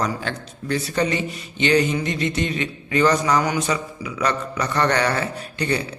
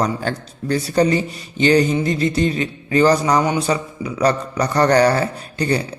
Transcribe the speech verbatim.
Basically ये हिंदी रीति रिवाज नाम अनुसार रख, रखा गया है, ठीक है।